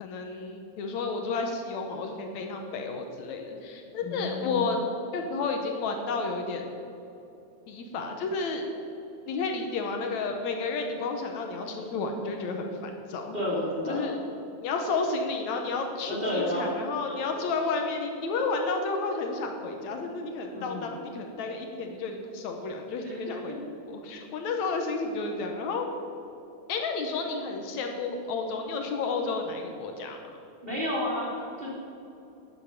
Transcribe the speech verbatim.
可能比如说我住在西欧嘛，我就可以飞一趟北欧之类的。但是我那时候已经玩到有一点疲乏，就是你可以理解吗？那个每个月你光想到你要出去玩，你就会觉得很烦躁。对，我知道。就是你要收行李，然后你要去机场，然后你要住在外面，你你会玩到最后会很想回家，甚至你可能到当地可能待个一天，你就已经受不了，你就已经很想回国。我那时候的心情就是这样。然后，哎，那你说你很羡慕欧洲，你有去过欧洲的哪一个国家吗？没有啊，就